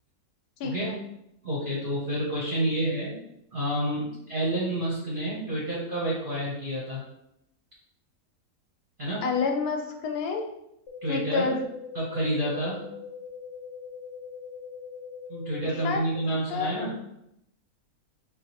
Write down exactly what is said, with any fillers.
ठीक ओके? है। ओके, तो फिर क्वेश्चन ये है, अम, एलन मस्क ने ट्विटर कब एक्वायर किया था? है ना? एलन मस्क ने ट्विटर ट्विटर कब खरीदा था? ट्विटर कंपनी का नाम सुना है ना? शायद